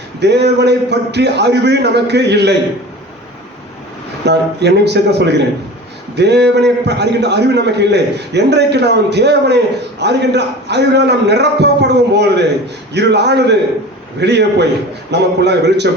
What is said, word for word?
தேவனை பற்றி அறிவு நமக்கு இல்லை. நான் என்னையும் சேர்த்து சொல்கிறேன், தேவனை அறிகின்ற அறிவு நமக்கு இல்லை. என்றைக்கு நாம் தேவனை அறிகின்ற அறிவுகள் நாம் நிரப்பப்படுவோம் பொழுது இருளானது வெளியே போய் நமக்குள்ள வெளிச்சம்